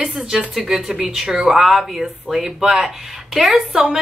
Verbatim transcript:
This is just too good to be true, obviously, but there's so many